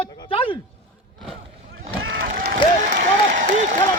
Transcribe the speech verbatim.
चल